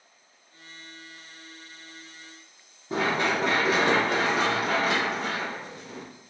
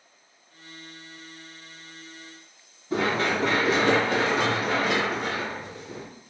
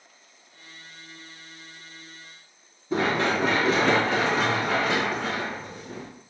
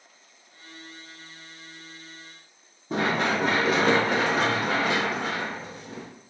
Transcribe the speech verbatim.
(no speech)